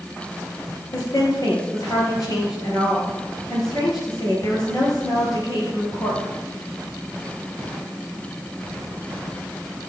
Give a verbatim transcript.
His thin face was hardly changed at all, and strange to say, there was no smell of decay to report.